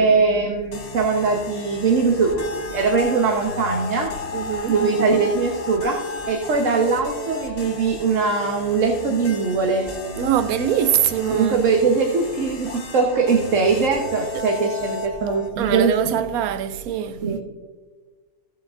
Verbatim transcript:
E siamo andati, quindi su, era praticamente una montagna, mm-hmm. dovevi salire fino a sopra e poi dall'alto vedevi una, un letto di nuvole. No, bellissimo! Comunque, se ti iscrivi su TikTok il taser, cioè ti esce, mi piacciono questi. Ah, me lo devo salvare, sì. sì.